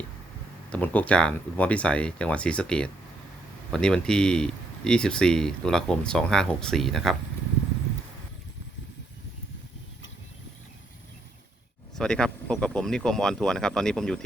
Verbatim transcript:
ตำบลโคกจานอุบลพิสัยจังหวัดศรีสะเกษวันนี้วันที่ยี่สิบสี่ตุลาคมสองห้าหกสี่นะครับสวัสดีครับพบกับผมนิคมออนทัวร์นะครับตอนนี้ผมอยู่